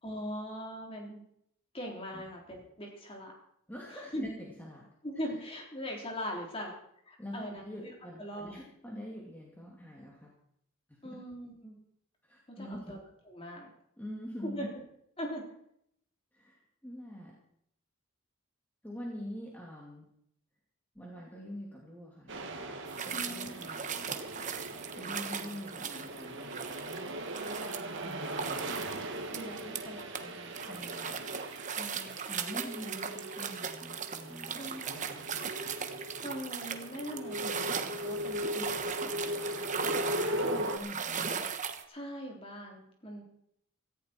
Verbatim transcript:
อ๋อ เป็น เก่งมากเลยค่ะ เป็นเด็กฉลาด เป็นเด็กฉลาด เป็นเด็กฉลาด รู้จัก แล้วพอไอะไรนะ ได้หยุด พอ เรียกเอาตัวรพอได้ อด พอได้หยุดเรียนก็หายแล้วครับ อืม รู้จักเอาตัวรอดเก่งมาก อือฮึ นั่นแหละ ทุกวันนี้นี่ เอ่อ วัน ๆ ก็ยุ่งอยู่กับลูกอะค่ะ อืม จะยุ่ง ยุ่งอยู่กับงานอย่างเดียวเลย ดูแลลูกตลอดเลย ใช่ อืม ๆ ไม่มีอะไรเกิดขึ้นเลย อืม ทำไมไม่ทำอย่างอื่นดีกว่า เพราะว่าเป็น อยู่บ้านเหรอคะ? ใช่ อยู่บ้าน มัน